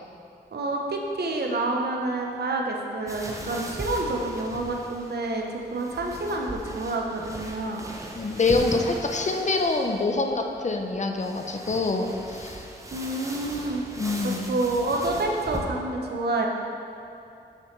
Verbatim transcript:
어, 티티 나오면은 봐야겠어요. 약간 실험적 영화 같은데 저 그런 참신한 거 좋아하거든요. 내용도 살짝 신비로운 모험 같은 이야기여가지고. 음, 음. 저 어드벤처 장르 좋아해요.